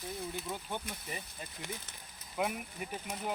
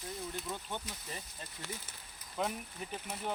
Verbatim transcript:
एवढी ग्रोथ होत नसते ॲक्च्युली, पण ही टेक्नॉलॉजी